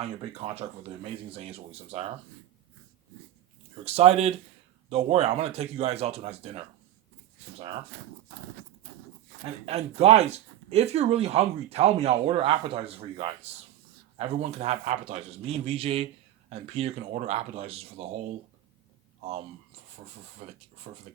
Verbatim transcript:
on your big contract with the amazing Zayn Wilson Sire. You're excited. Don't worry, I'm going to take you guys out to a nice dinner. Sire. And, and guys, if you're really hungry, tell me. I'll order appetizers for you guys. Everyone can have appetizers. Me and V J and Peter can order appetizers for the whole, um, for for for the for, for the